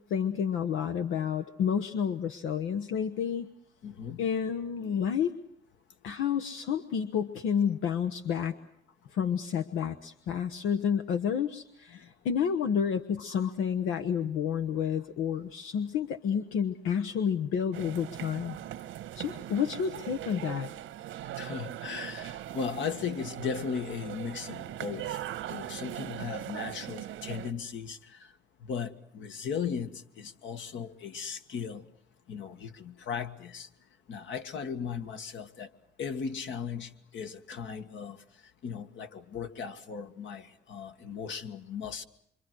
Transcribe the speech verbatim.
thinking a lot about emotional resilience lately Hmm. and like how some people can bounce back from setbacks faster than others. And I wonder if it's something that you're born with or something that you can actually build over time. So, what's your take on that? Well, I think it's definitely a mix of both. You know, some people have natural tendencies, but resilience is also a skill, you know, you can practice. Now, I try to remind myself that every challenge is a kind of, you know, like a workout for my uh, emotional muscle.